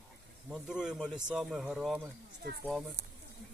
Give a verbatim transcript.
Мандруємо лісами, горами, степами.